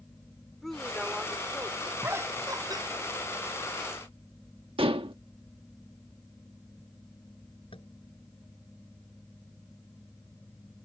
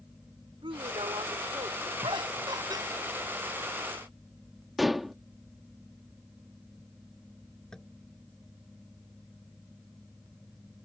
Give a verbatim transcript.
Ooh, that wasn't close.